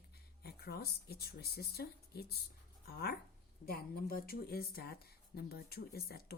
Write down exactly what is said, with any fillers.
across each resistor, each R. Then number two is that number two is that